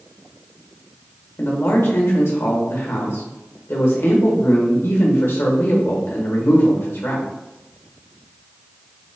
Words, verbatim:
In the large entrance hall of the house, there was ample room even for Sir Leopold and the removal of his wrap.